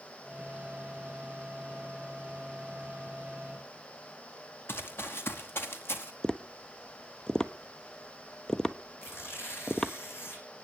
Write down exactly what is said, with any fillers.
(no speech)